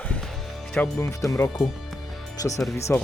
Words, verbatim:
chciałbym w tym roku przeserwisować